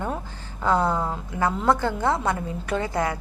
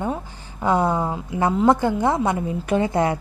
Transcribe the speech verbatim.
నమ్మకంగా మనం ఇంట్లోనే తయారు